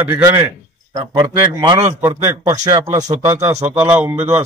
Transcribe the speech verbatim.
ठिकाणी प्रत्येक माणूस प्रत्येक पक्ष आपला स्वतःचा स्वतःला उमेदवार